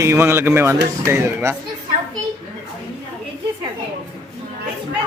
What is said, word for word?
இவங்களுக்குமே வந்து செய்திருக்கிறேன்.